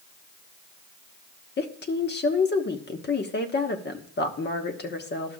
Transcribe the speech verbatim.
Fifteen shillings a week and three saved out of them, thought Margaret to herself.